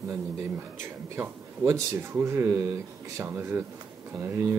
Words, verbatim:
那你得买全票。我起初是想的是，可能是因为